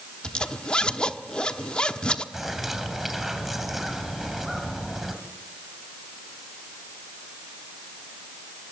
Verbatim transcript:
(no speech)